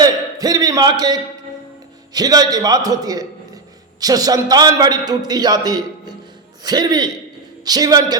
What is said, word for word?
फिर भी माँ के हृदय की बात होती है, संतान बड़ी टूटती जाती, फिर भी जीवन के